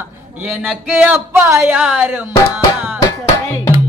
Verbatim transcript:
எனக்கு அப்பா யாருமா